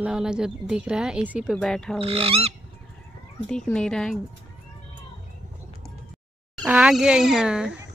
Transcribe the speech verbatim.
वाला वाला जो दिख रहा है इसी पे बैठा हुआ है, दिख नहीं रहा है। आ गया यहाँ।